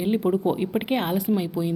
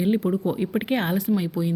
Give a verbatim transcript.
వెళ్ళి పడుకో, ఇప్పటికే ఆలస్యం అయిపోయింది